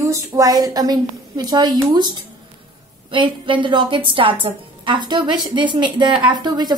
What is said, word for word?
used while I mean which are used when when the rocket starts up. After which this may the after which the